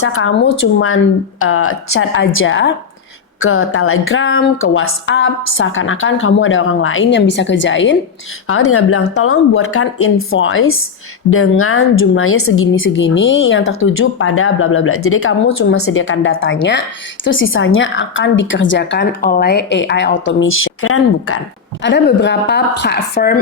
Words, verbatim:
kamu cuman uh, chat aja ke Telegram, ke WhatsApp, seakan-akan kamu ada orang lain yang bisa kerjain, kamu tinggal bilang, tolong buatkan invoice dengan jumlahnya segini-segini yang tertuju pada bla bla bla. Jadi kamu cuma sediakan datanya, terus sisanya akan dikerjakan oleh A I automation. Keren bukan? Ada beberapa platform